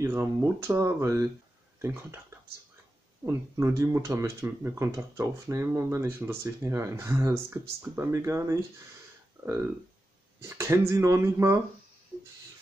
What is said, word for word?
ihrer Mutter, weil den Kontakt abzubringen. Und nur die Mutter möchte mit mir Kontakt aufnehmen und wenn nicht, und das sehe ich nicht ein. Das gibt es bei mir gar nicht. Ich kenne sie noch nicht mal. Ich